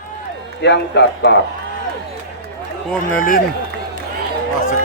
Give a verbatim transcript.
yang datar. Om Nelin.